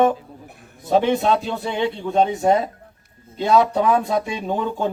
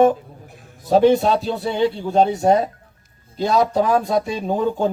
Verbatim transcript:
सभी साथियों से एक ही गुजारिश है कि आप तमाम साथी नूर को